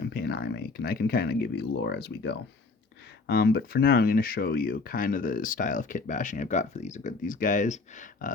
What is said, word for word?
campaign I make, and I can kind of give you lore as we go. Um, but for now, I'm going to show you kind of the style of kit bashing I've got for these. I've got these guys. Uh,